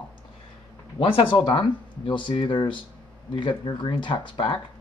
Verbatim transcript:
Once that's all done, you'll see there's you get your green text back.